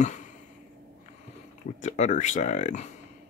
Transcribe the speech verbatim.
with the other side.